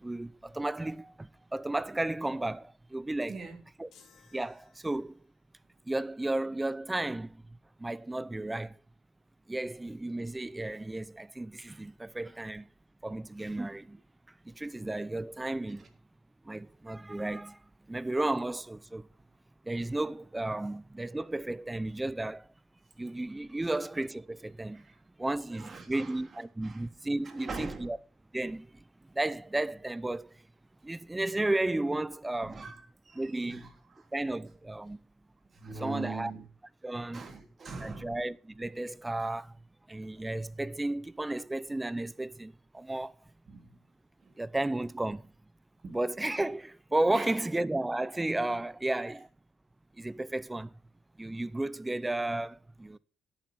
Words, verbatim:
will automatically automatically come back. You'll be like, Yeah. yeah. So your your your time might not be right. Yes, you, you may say, uh, yes, I think this is the perfect time for me to get married. The truth is that your timing might not be right. It might be wrong also. So there is no um there's no perfect time. It's just that you you you you just create your perfect time. Once it's ready and you think you think you are, then that's that's the time. But it's in a scenario where you want um maybe kind of um someone that has passion, that drive the latest car, and you're expecting, keep on expecting and expecting, or more, your time won't come. But for working together, I think, uh, yeah, is a perfect one. You you grow together, you